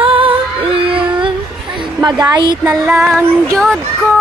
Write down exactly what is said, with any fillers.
Magayit na lang jud ko.